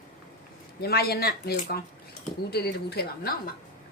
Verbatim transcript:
ညီမရနက်မျိုးကောင်းဘူးတေးလေးတစ်ဘူးထည့်ပါမယ်နော်အမ